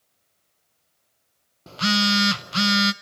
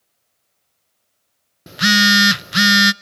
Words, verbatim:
(no speech)